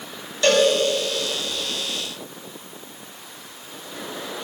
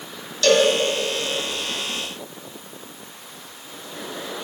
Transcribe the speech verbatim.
(no speech)